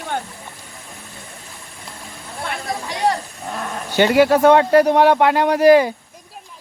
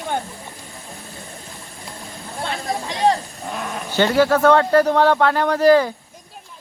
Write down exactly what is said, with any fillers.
शेडगे कसं वाटतंय तुम्हाला पाण्यामध्ये?